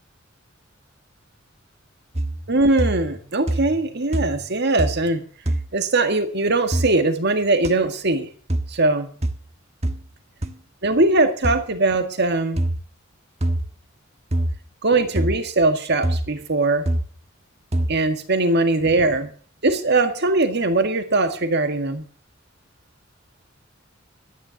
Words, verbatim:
Mm, okay. Yes. Yes. And it's not you. You don't see it. It's money that you don't see. So now we have talked about um, going to resale shops before and spending money there. Just uh, tell me again. What are your thoughts regarding them?